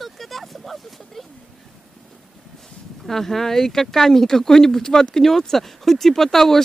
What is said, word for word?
Тут кататься можно, смотри. Ага, и как камень какой-нибудь воткнется, вот типа того,